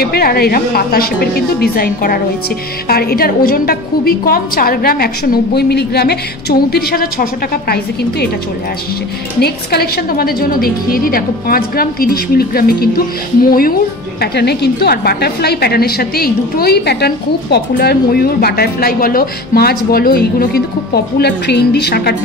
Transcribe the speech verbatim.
শেপের আর এরকম পাতা শেপের কিন্তু ডিজাইন করা রয়েছে। আর এটার ওজনটা খুবই কম, চার গ্রাম একশো নব্বই মিলিগ্রামে চৌত্রিশ হাজার ছশো টাকা প্রাইসে কিন্তু এটা চলে আসছে। নেক্সট কালেকশন তোমাদের জন্য দেখিয়ে দিই। দেখো পাঁচ গ্রাম তিরিশ মিলিগ্রামে কিন্তু ময়ূর প্যাটার্নে কিন্তু আর বাটারফ্লাই প্যাটার্নের সাথে এই দুটোই প্যাটার্ন খুব পপুলার। ময়ূর, বাটারফ্লাই বলো, মাছ বলো, এইগুলো কিন্তু খুব পপুলার ট্রেন্ডি শাঁখার